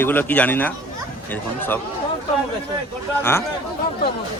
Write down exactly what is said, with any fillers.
এগুলো কি জানি না, এরকম সব। হ্যাঁ